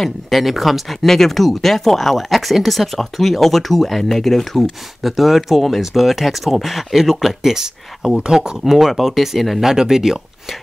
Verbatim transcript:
and then it becomes negative two. Therefore, our x-intercepts are three over two and negative two. The third form is vertex form. It looks like this. I will talk more about this in another video.